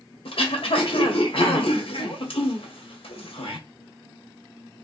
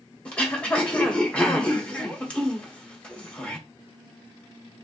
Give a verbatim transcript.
(no speech)